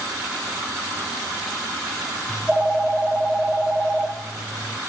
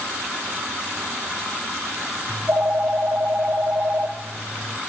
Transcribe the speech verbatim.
(no speech)